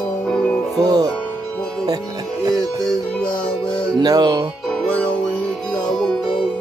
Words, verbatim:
Fuck. No.